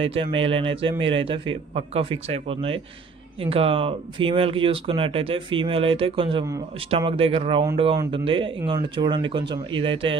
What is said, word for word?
అయితే మేల్ అని అయితే మీరైతే ఫి పక్కా ఫిక్స్ అయిపోతుంది. ఇంకా ఫీమేల్కి చూసుకున్నట్టయితే ఫీమేల్ అయితే కొంచెం స్టమక్ దగ్గర రౌండ్గా ఉంటుంది. ఇంకా చూడండి కొంచెం ఇదైతే